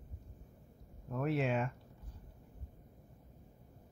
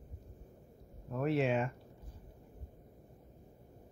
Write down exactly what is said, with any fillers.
Oh yeah.